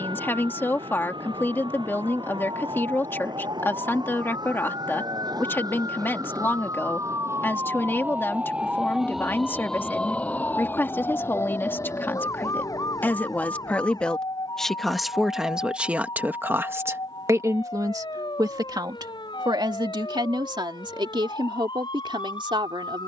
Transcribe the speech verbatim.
having so far completed the building of their cathedral church of Santa Reparata, which had been commenced long ago, as to enable them to perform divine service in it, requested His Holiness to consecrate it. As it was partly built, she cost four times what she ought to have cost. Great influence with the Count, for as the Duke had no sons, it gave him hope of becoming sovereign of